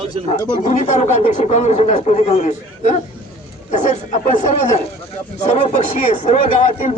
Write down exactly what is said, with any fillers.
दोन्ही तालुका अध्यक्ष काँग्रेस राष्ट्रवादी काँग्रेस तसेच आपण सर्वजण सर्व पक्षीय सर्व गावातील